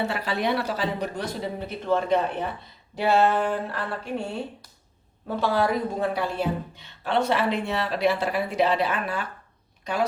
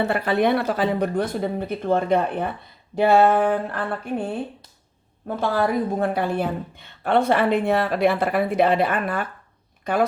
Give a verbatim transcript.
antara kalian atau kalian berdua sudah memiliki keluarga ya, dan anak ini mempengaruhi hubungan kalian. Kalau seandainya di antara kalian tidak ada anak, kalau